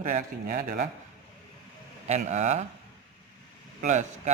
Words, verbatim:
reaksinya adalah Na plus K